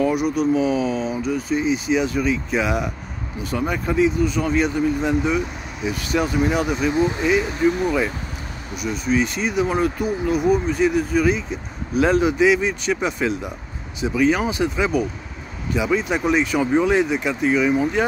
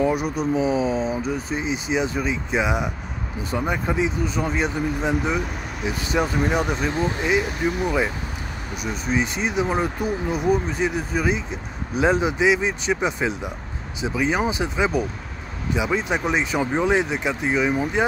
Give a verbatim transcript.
Bonjour tout le monde, je suis ici à Zurich. Nous sommes mercredi douze janvier deux mille vingt-deux et je suis Serge Miller de Fribourg et du Mouret. Je suis ici devant le tout nouveau musée de Zurich, l'aile de David Chipperfield. C'est brillant, c'est très beau, qui abrite la collection Burlet de catégorie mondiale.